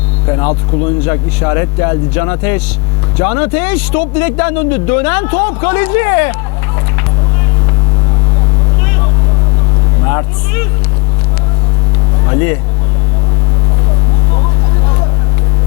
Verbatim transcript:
Penaltı kullanacak, işaret geldi. Can Ateş. Can Ateş top direkten döndü. Dönen top kaleci. Mert. Ali.